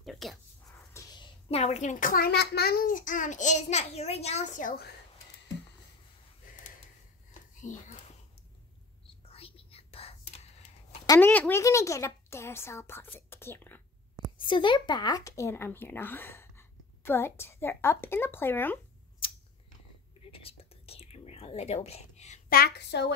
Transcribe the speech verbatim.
There we go. Now we're going to climb up. Mommy um, is not here right now, so... Yeah. Just climbing up. I'm gonna, we're going to get up there, so I'll pause it, the camera. So they're back, and I'm here now. But they're up in the playroom. I just put the camera a little bit back. So